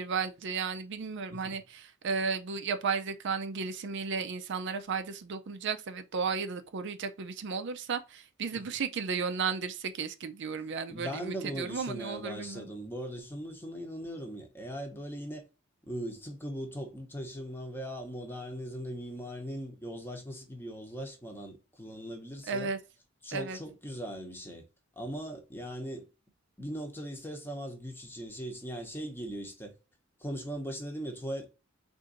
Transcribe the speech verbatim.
Bence yani bilmiyorum hani e, bu yapay zekanın gelişimiyle insanlara faydası dokunacaksa ve doğayı da koruyacak bir biçim olursa bizi bu şekilde yönlendirse keşke diyorum yani böyle Ben ümit de bunu ediyorum ama ne düşünmeye olur bilmiyorum. başladım. Bu arada şunu şuna inanıyorum ya. A I böyle yine ıı, tıpkı bu toplu taşıma veya modernizmde mimarinin yozlaşması gibi yozlaşmadan kullanılabilirse Evet, çok evet. çok güzel bir şey. Ama yani bir noktada ister istemez güç için şey için yani şey geliyor işte konuşmanın başında dedim ya tuvalet